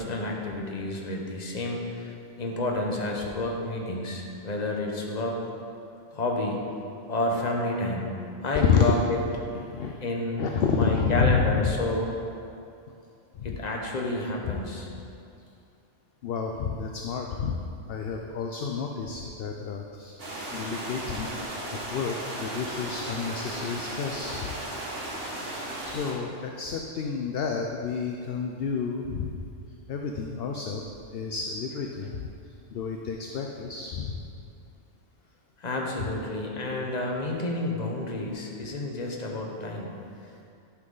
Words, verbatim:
personal activities with the same importance as work meetings, whether it's work, hobby, or family time. I block it in my calendar so it actually happens. Wow, that's smart. I have also noticed that uh, delegating at work reduces unnecessary stress. So, accepting that we can't do everything ourselves is liberating, though it takes practice. Absolutely. And uh, maintaining boundaries isn't just about time,